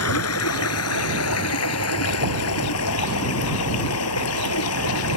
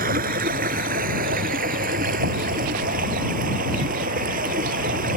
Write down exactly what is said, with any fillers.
(no speech)